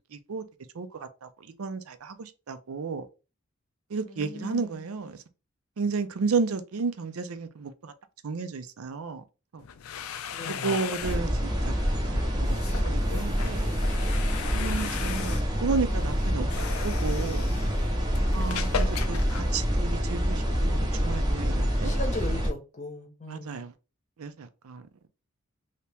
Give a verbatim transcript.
끼고 되게 좋을 것 같다고 "이거는 자기가 하고 싶다."고 이렇게 얘기를 하는 음. 거예요. 그래서 굉장히 금전적인 경제적인 그 목표가 딱 정해져 있어요. 그래서 그거를 진짜 좀 시작하려고 했는데 아 정말 그러니까 남편이 너무 바쁘고 아 그래서 또 같이 또 이 즐기고 싶은 주말도 이럴 때 시간적 여유도 없고. 음. 맞아요. 그래서 약간